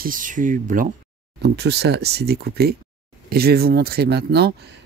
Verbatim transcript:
tissu blanc. Donc tout ça, c'est découpé. Et je vais vous montrer maintenant